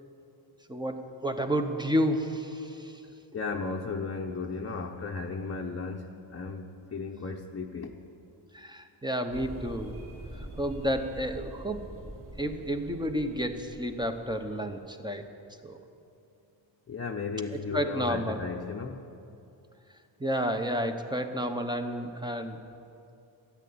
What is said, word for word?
So what what about you? Yeah, I'm also doing good. You know, after having my lunch, I'm feeling quite sleepy. Yeah, me too. Hope that uh, hope ev- everybody gets sleep after lunch, right? So Yeah, maybe it's it's due quite to our normal. appetites, you know. Yeah, yeah, it's quite normal, and and